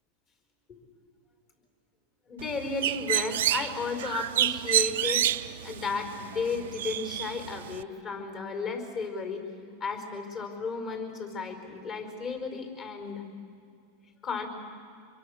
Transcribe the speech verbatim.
They really were. I also appreciated that they didn't shy away from the less savory aspects of Roman society, like slavery and con.